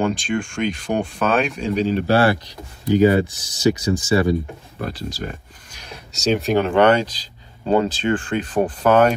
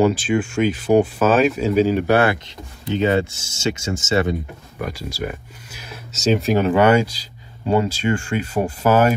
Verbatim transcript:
One, two, three, four, five, and then in the back you got six and seven buttons there. Same thing on the right. One, two, three, four, five.